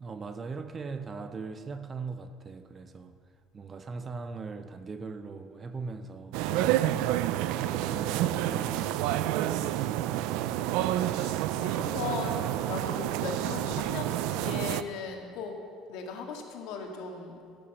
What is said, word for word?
어, 맞아. 이렇게 다들 시작하는 것 같아. 그래서 뭔가 상상을 단계별로 해보면서 Where they think going? Why? Oh, is it just 어, 얘는 꼭 내가 하고 싶은 거를 좀